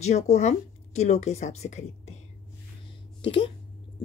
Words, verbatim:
सब्जियों को हम किलो के हिसाब से खरीदते हैं। ठीक है।